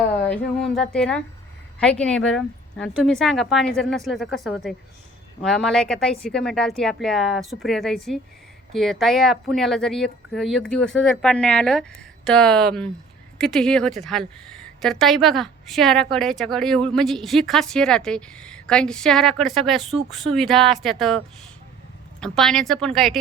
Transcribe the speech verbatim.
हे होऊन जाते ना, आहे की नाही बरं. आणि तुम्ही सांगा पाणी जर नसलं तर कसं होतंय. मला एका ताईची कमेंट आली ती आपल्या सुप्रिया ताईची की ताई पुण्याला जर एक एक दिवस जर पाणी नाही आलं तर किती हे होते हाल. तर ताई बघा शहराकडे याच्याकडे एवढं म्हणजे ही खास शहरात आहे, कारण की शहराकडे सगळ्या सुख सुविधा असतात, पाण्याचं पण काय